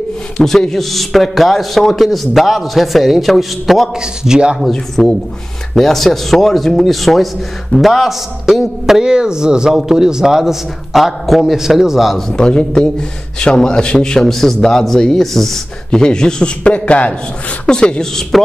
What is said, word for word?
os registros precários são aqueles dados referentes ao estoque de armas de fogo, né, acessórios e munições das empresas autorizadas a comercializá-los. Então a gente tem chama, a gente chama esses dados aí, esses de registros precários. Os registros